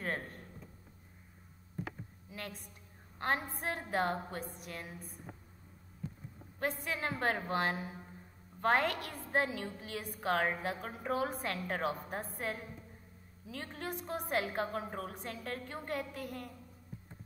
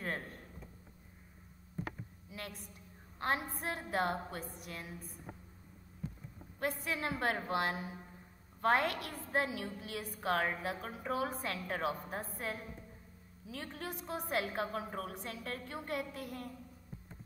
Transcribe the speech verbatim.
Next, answer the questions. Question number one. Why is the nucleus called the control center of the cell? Nucleus को cell का control centre क्यों कहते हैं?